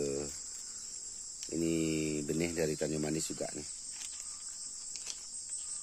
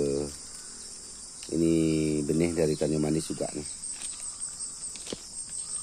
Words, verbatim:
Ini benih dari Tanjung Manis juga nih.